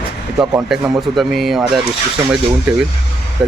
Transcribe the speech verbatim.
किंवा कॉन्टॅक्ट नंबरसुद्धा मी माझ्या डिस्क्रिप्शनमध्ये देऊन ठेवील. तर